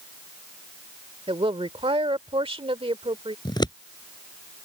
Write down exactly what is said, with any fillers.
It will require a portion of the appropriate